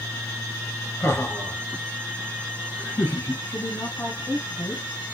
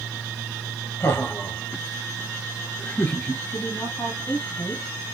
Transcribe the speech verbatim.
Haha. Could you knock off this, please?